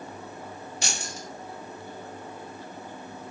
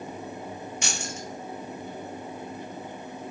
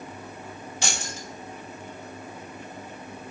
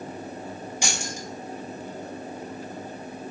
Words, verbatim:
(no speech)